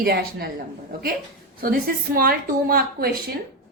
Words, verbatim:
irrational number. Okay, so this is small two mark question.